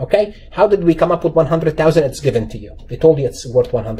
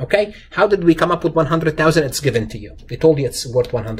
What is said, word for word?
Okay, how did we come up with one hundred thousand? It's given to you. They told you it's worth one hundred.